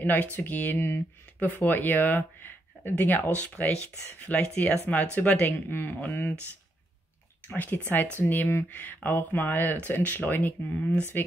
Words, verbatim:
in euch zu gehen, bevor ihr Dinge aussprecht, vielleicht sie erstmal zu überdenken und euch die Zeit zu nehmen, auch mal zu entschleunigen. Deswegen